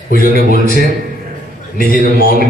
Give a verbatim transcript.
ওই জন্য বলছে নিজের মন